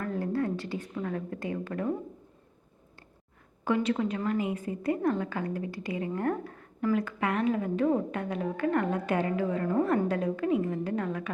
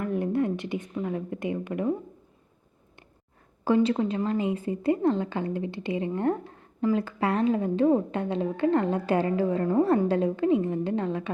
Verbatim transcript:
நாலுலேருந்து அஞ்சு டீஸ்பூன் அளவுக்கு தேவைப்படும். கொஞ்சம் கொஞ்சமாக நெய் சேர்த்து நல்லா கலந்து விட்டுட்டே இருங்க. நம்மளுக்கு பேனில் வந்து ஒட்டாத அளவுக்கு நல்லா திரண்டு வரணும். அந்தளவுக்கு நீங்கள் வந்து நல்லா